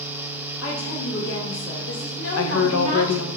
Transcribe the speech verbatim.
I tell you again, sir, this is no I heard already.